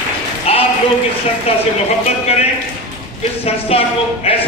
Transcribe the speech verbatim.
आप लोग इस संस्था से मोहब्बत करें, इस संस्था को ऐसा